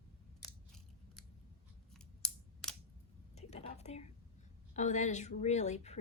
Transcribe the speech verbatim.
Take that off there. Oh, that is really pretty.